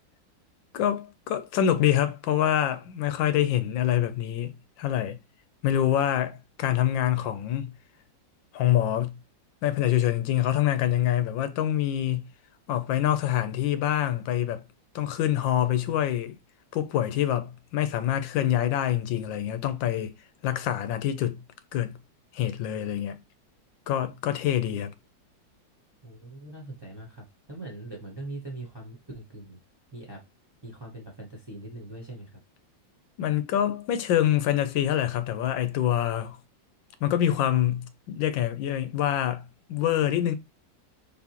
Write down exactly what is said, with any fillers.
ก็ก็สนุกดีครับเพราะว่าไม่ค่อยได้เห็นอะไรแบบนี้เท่าไหร่ไม่รู้ว่าการทำงานของของหมอในแผนกฉุกเฉินจริงๆเขาทำงานกันยังไงแบบว่าต้องมีออกไปนอกสถานที่บ้างไปแบบต้องขึ้นฮอไปช่วยผู้ป่วยที่แบบไม่สามารถเคลื่อนย้ายได้จริงๆอะไรเงี้ยต้องไปรักษาณที่จุดเกิดเหตุเลยอะไรเงี้ยก็ก็เท่ดีครับโอ้น่าสนใจมากครับแล้วเหมือนเดี๋ยวเหมือนเรื่องนี้จะมีความกึ่งกึ่งมีแอบมีความเป็นแบบแฟนตาซีนิดนึงด้วยใช่ไหมครับมันก็ไม่เชิงแฟนตาซีเท่าไหร่ครับแต่ว่าไอตัวมันก็มีความเรียกไงเรียกว่าเวอร์นิดนึง